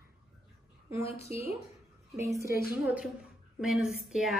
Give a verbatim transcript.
Um aqui, bem estriadinho, outro menos estriado.